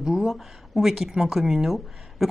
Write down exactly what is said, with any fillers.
bourgs ou équipements communaux.